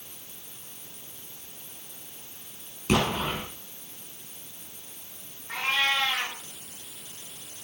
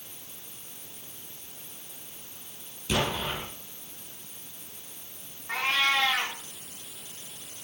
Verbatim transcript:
(no speech)